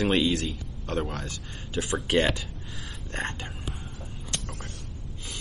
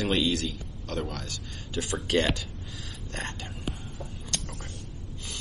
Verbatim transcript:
easy otherwise to forget that.